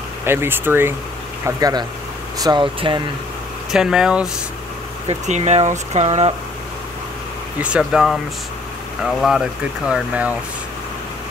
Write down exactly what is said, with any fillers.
at least three. I've got a solid ten, ten males, fifteen males clearing up, a few subdoms, and a lot of good colored males.